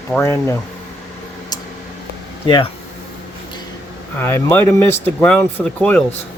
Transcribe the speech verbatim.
brand new. Yeah, I might have missed the ground for the coils.